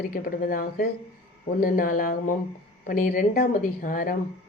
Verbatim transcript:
ஆசீர்வதிக்கப்படுவதாக. ஒன்று நாளாகமம் பனிரெண்டாம் அதிகாரம்